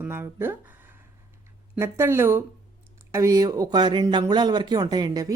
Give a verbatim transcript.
చేసుకుందాం. ఇప్పుడు నెత్తళ్ళు అవి ఒక రెండు అంగుళాల వరకు ఉంటాయండి. అవి